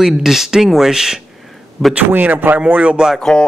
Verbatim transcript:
distinguish between a primordial black hole